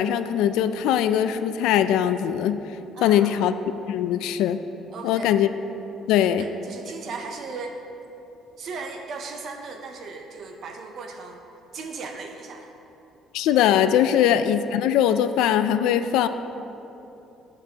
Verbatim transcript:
晚上可能就烫一个蔬菜这样子，放点调啊品这样子吃。我感，OK，觉对，对。就是听起来还是虽然要吃三顿，但是这个把这个过程精简了一下。是的，就是以前的时候我做饭还会放。